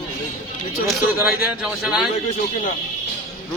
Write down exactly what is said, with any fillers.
সমস্যা নাই।